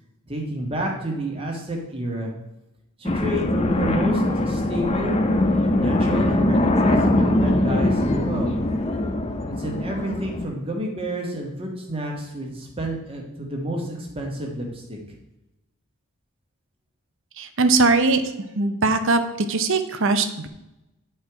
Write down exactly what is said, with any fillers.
dating back to the Aztec era to create the most stable, natural, and recognizable pet guys in the world. It's in everything from gummy bears and fruit snacks to, its spen- uh, to the most expensive lipstick. I'm sorry, back up. Did you say crushed